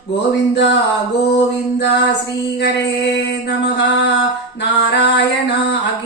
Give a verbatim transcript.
ഗോവിന്ദ ഗോവിന്ദ ശ്രീഹരേ നമഃ. നാരായണ